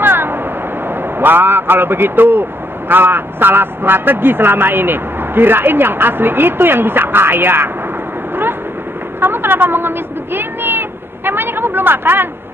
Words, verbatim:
Wah, kalau begitu salah salah strategi selama ini. Kirain yang asli itu yang bisa kaya. Terus kamu kenapa mengemis begini? Emangnya kamu belum makan?